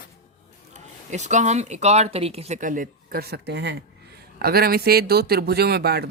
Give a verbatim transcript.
इसको हम एक और तरीके से कर ले कर सकते हैं। अगर हम इसे दो त्रिभुजों में बांट